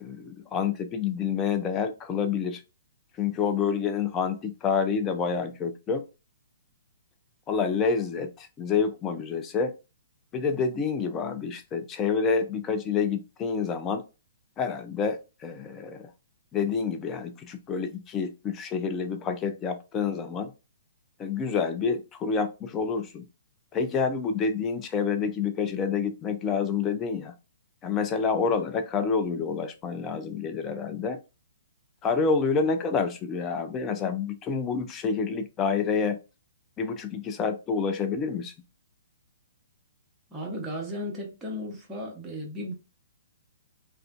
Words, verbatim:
Antep'e gidilmeye değer kılabilir. Çünkü o bölgenin antik tarihi de bayağı köklü. Valla lezzet, Zeugma Müzesi. Bir de dediğin gibi abi işte çevre birkaç ile gittiğin zaman herhalde eee, dediğin gibi yani küçük böyle iki üç şehirle bir paket yaptığın zaman e, güzel bir tur yapmış olursun. Peki abi bu dediğin çevredeki birkaç ile de gitmek lazım dedin ya. Ya mesela oralara karayoluyla ulaşman lazım gelir herhalde. Karayoluyla ne kadar sürüyor abi? Mesela bütün bu üç şehirlik daireye bir buçuk iki saatte ulaşabilir misin? Abi Gaziantep'ten Urfa e, bir